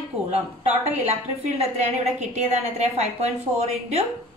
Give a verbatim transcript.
Coulomb. Total electric field എത്രയാണ് ഇവിടെ കിട്ടിയതാണ്? എത്രയാണ്? Five point four into